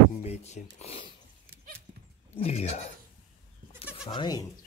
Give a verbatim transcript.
Mädchen. Ja. Fein.